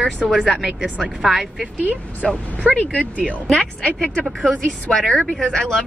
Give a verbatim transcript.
So what does that make this, like five fifty? So pretty good deal. Next, I picked up a cozy sweater because I love